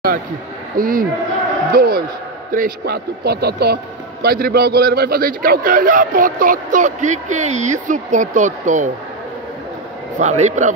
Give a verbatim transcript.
Aqui. Um, dois, três, quatro, Pototó. Vai driblar o goleiro, vai fazer de calcanhar, Pototó. Que que é isso, Pototó? Falei pra